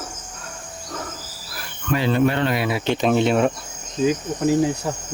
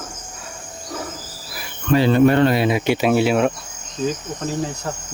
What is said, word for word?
Ngayon, meron na ngayon nakikita ang ilim bro. Eh, o kanina isa.